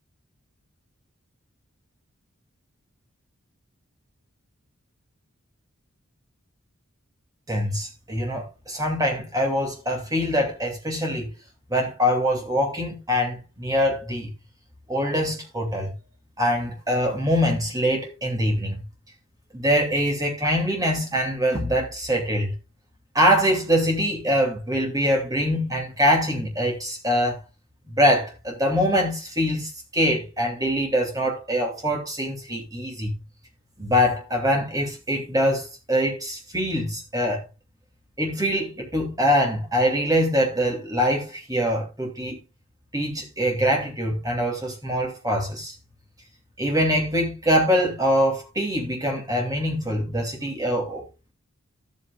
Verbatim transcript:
sense. You know, sometimes I was uh, feel that especially when I was walking and near the oldest hotel and uh, moments late in the evening. There is a cleanliness and well that settled, as if the city uh, will be a bring and catching its uh, breath. The moments feels scared and Delhi does not afford seemsly easy. But uh, when if it does, uh, it feels uh, it feel to earn. I realize that the life here to te- teach a gratitude and also small pauses. Even a quick couple of tea become uh, meaningful. The city uh,